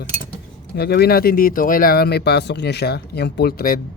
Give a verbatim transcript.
Gagawin natin dito, kailangan may pasok nyo siya, yung pull thread.